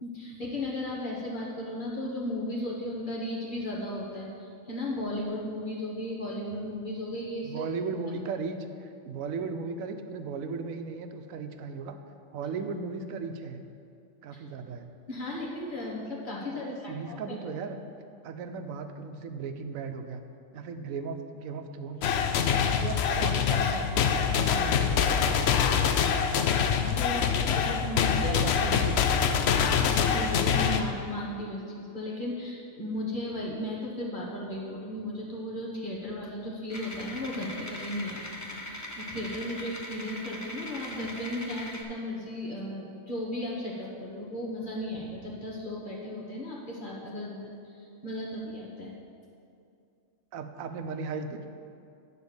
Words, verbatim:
लेकिन अगर आप ऐसे बात करो ना, तो जो मूवीज होती है उनका रीच भी ज्यादा होता है है ना। बॉलीवुड मूवीज हो गई, हॉलीवुड मूवीज हो गई, ये सिर्फ बॉलीवुड मूवी का रीच बॉलीवुड मूवी का रीच पूरे बॉलीवुड में ही नहीं है, तो उसका रीच कहाँ ही होगा? हॉलीवुड मूवीज का रीच है, काफी ज्यादा है। हाँ, लेकिन अ, मतलब काफी सारे सीरीज प्लेटफॉर्म का पे भी तो है यार। अगर मैं बात करूं, जैसे ब्रेकिंग बैड हो गया, या फिर game of game of thrones हो गया, तो यार सारे के सारे पार्ट काफी अच्छे हैं। है। मतलब मुझे ऐसा नहीं है कि मैं तो बुरी नहीं मान, मानती हूँ इस चीज को, लेकिन मुझे वही, मैं तो फिर बार बार वही बोलूंगी, मुझे तो वो जो थिएटर वाला जो फील होता है ना, वो घर पे कभी नहीं आता। थिएटर में जो एक्सपीरियंस करते हो ना, वो आप घर पे में चाहे जितना मर्जी अ, जो भी आप सेटअप कर लो, वो मजा नहीं आएगा। जब दस लोग बैठे होते हैं ना आपके साथ अगल बगल, मजा तभी आता है। आप आपने मनी हाइस्ट देखी?